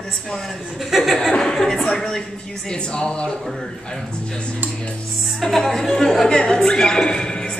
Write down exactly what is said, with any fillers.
This one, yeah. It's like really confusing. It's all out of order. I don't suggest using it. Okay, let's go.